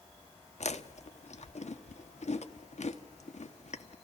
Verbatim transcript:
(no speech)